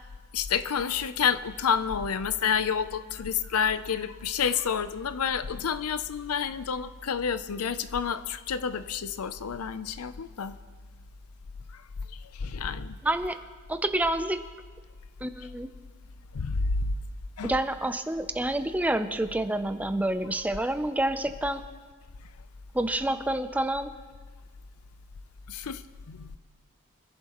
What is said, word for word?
işte konuşurken utanma oluyor. Mesela yolda turistler gelip bir şey sorduğunda böyle utanıyorsun ve hani donup kalıyorsun. Gerçi bana Türkçe'de de bir şey sorsalar aynı şey olur da. Yani. Yani o da birazcık yani aslında yani bilmiyorum Türkiye'de neden böyle bir şey var ama gerçekten konuşmaktan utanan